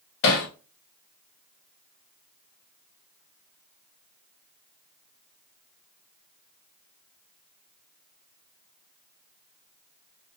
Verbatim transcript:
(no speech)